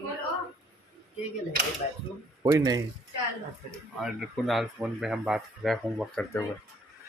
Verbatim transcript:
कोई नहीं, और कुणाल फोन पे हम बात कर रहे हैं होमवर्क करते हुए।